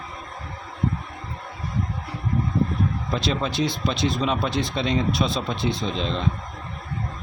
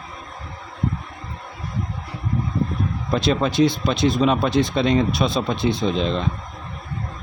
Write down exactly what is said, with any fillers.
पचे पच्चीस, पच्चीस गुना पच्चीस करेंगे छः सौ पच्चीस हो जाएगा।